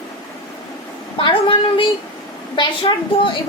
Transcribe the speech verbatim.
পারমাণবিক ব্যাসার্ধ